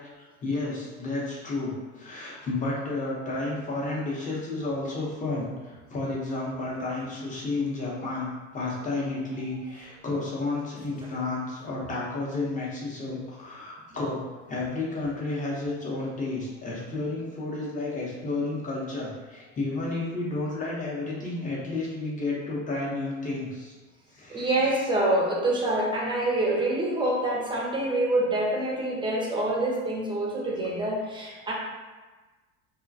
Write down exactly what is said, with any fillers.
Yes, that's true. But uh, trying foreign dishes is also fun. For example, trying sushi in Japan, pasta in Italy, croissants in France, or tacos in Mexico. Go. Every country has its own taste. Exploring food is like exploring culture. Even if we don't like everything, at least we get to try new things. Yes, uh, Tushar, and I really hope that someday we would definitely test all these things also together.